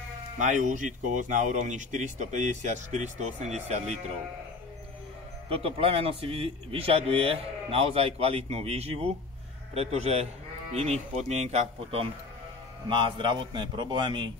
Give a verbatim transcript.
majú užitkovosť na úrovni štyristopäťdesiat až štyristoosemdesiat litrov. Toto plemeno si vyžaduje naozaj kvalitnú výživu, pretože v iných podmienkach potom má zdravotné problémy,